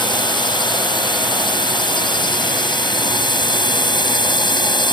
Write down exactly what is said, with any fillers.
(no speech)